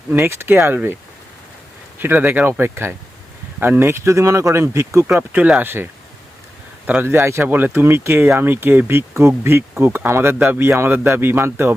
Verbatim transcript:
Next কে আসবে সেটা দেখার অপেক্ষায়। আর নেক্সট যদি মনে করেন ভিক্ষুকরা চলে আসে, তারা যদি আইসা বলে তুমি কে আমি কে, ভিক্ষুক ভিক্ষুক, আমাদের দাবি আমাদের দাবি মানতে হবে,